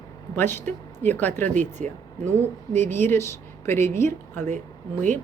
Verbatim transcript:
Бачите, яка традиція? Ну, не віриш, перевір, але ми